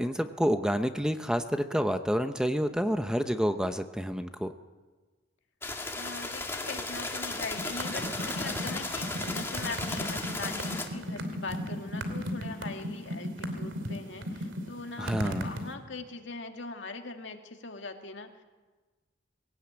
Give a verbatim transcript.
इन सबको उगाने के लिए ख़ास तरह का वातावरण चाहिए होता है और हर जगह उगा सकते हैं हम इनको। अ, देखिए कहना तो है ही बट मुझे लगता है ना कि जैसे मैं अपने यहाँ के नानी के घर की बात करूँ ना तो वो थोड़े हाईली एल्टीट्यूड पे हैं। तो ना हाँ, वहाँ कई चीज़ें हैं जो हमारे घर में अच्छे से हो जाती है ना